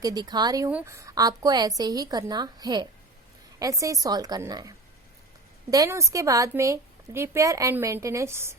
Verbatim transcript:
के दिखा रही हूँ, आपको ऐसे ही करना है, ऐसे ही सॉल्व करना है। देन उसके बाद में रिपेयर एंड मेंटेनेंस